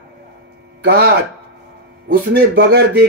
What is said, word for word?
कहा उसने बगैर देखे